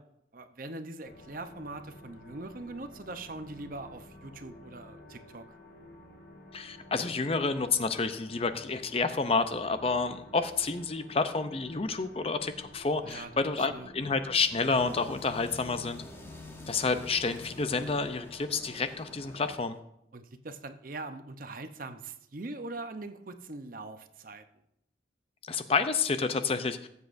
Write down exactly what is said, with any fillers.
Aber werden denn diese Erklärformate von Jüngeren genutzt oder schauen die lieber auf YouTube oder TikTok? Also Jüngere nutzen natürlich lieber Kl- Erklärformate, aber oft ziehen sie Plattformen wie YouTube oder TikTok vor, Ja, weil dort einfach verstehe. Inhalte schneller und auch unterhaltsamer sind. Deshalb stellen viele Sender ihre Clips direkt auf diesen Plattformen. Und liegt das dann eher am unterhaltsamen Stil oder an den kurzen Laufzeiten? Also beides zählt ja tatsächlich.